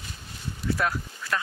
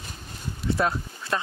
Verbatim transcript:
Está, está.